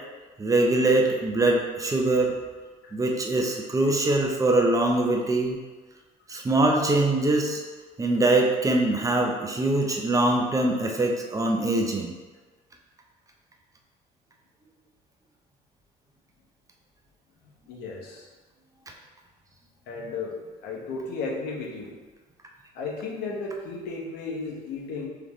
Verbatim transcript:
regulate blood sugar, which is crucial for a longevity. Small changes in diet can have huge long term effects on aging. Yes, and uh, I totally agree with you. I think that the key takeaway is eating